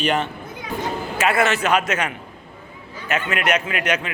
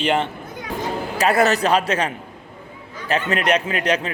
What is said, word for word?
ইয়া কাকার হয়েছে হাত দেখান এক মিনিট এক মিনিট এক মিনিট